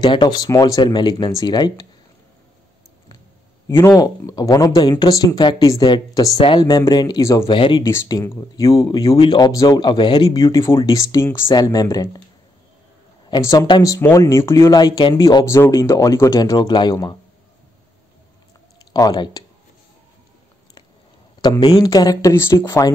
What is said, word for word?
that of small cell malignancy, right? You know, one of the interesting fact is that the cell membrane is a very distinct. You, you will observe a very beautiful distinct cell membrane. And sometimes small nucleoli can be observed in the oligodendroglioma. Alright. The main characteristic finding